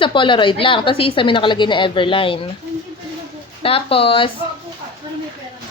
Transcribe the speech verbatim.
Sa Polaroid lang. Tapos isa may nakalagay na Everline. Tapos,